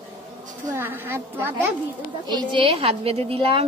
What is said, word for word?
এই যে হাত বেঁধে দিলাম